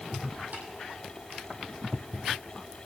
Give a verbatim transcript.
(no speech)